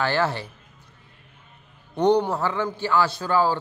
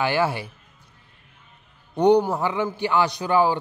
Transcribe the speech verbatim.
आया है वो मुहर्रम की आशुरा और